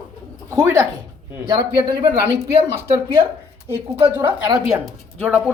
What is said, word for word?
খুবই ডাকে। যারা পেয়ারটা নেবেন রানিং পেয়ার, মাস্টার পেয়ার, এই কুকার জোড়া অ্যারাবিয়ান জোড়া